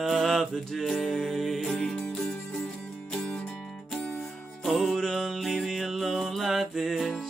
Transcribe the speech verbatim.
of the day. Oh, don't leave me alone like this.